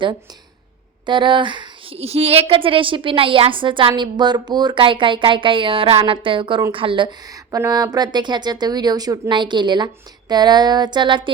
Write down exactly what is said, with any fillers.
वाटतं. तर ही एकच रेसिपी नाही, असंच आम्ही भरपूर काय काय काय काय रानात करून खाल्लं, पण प्रत्येक ह्याच्यात व्हिडिओ शूट नाही केलेला. तर चला ते